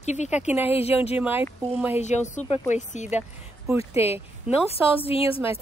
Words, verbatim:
que fica aqui na região de Maipu, uma região super conhecida por ter não só os vinhos, mas